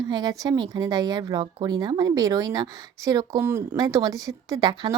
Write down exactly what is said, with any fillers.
হয়ে গেছে আমি এখানে দাঁড়িয়ে আর ব্লগ করি না, মানে বেরোই না সেরকম, মানে তোমাদের সাথে দেখানো